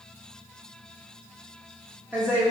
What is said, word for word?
As I